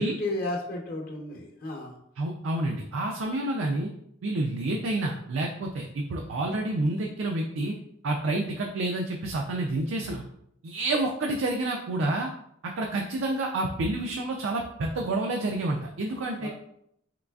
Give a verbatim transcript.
ఈ negative aspect ఒకటుంది. ఆ! అవు అవునండి. ఆ సమయంలో గాని వీళ్ళు లేట్ అయినా, లేకపోతే ఇప్పుడు ఆల్రెడీ ముందెక్కిన వ్యక్తి ఆ ట్రైన్ టికెట్ లేదని చెప్పేసి అతన్ని దించేసిన, ఏ ఒక్కటి జరిగినా కూడా అక్కడ ఖచ్చితంగా ఆ పెళ్లి విషయంలో చాలా పెద్ద గొడవలే జరిగేవంట. ఎందుకంటే